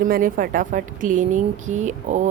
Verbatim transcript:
मैंने फटाफट क्लीनिंग की और